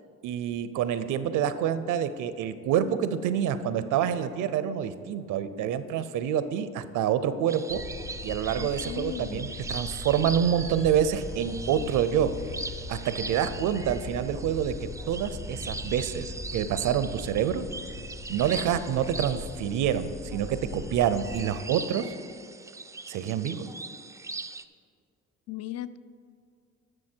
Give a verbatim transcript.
Y con el tiempo te das cuenta de que el cuerpo que tú tenías cuando estabas en la Tierra era uno distinto. Te habían transferido a ti hasta otro cuerpo y a lo largo de ese juego también te transforman un montón de veces en otro yo. Hasta que te das cuenta al final del juego de que todas esas veces que pasaron tu cerebro no, deja, no te transfirieron, sino que te copiaron y los otros seguían vivos. Mira.